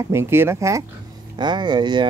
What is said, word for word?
miền kia nó khác đó, rồi